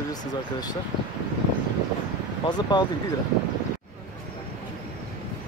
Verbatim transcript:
Bilirsiniz arkadaşlar. Fazla pahalı değil, bir lira.